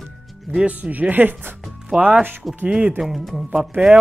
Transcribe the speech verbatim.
desse jeito, plástico aqui, tem um, um papel.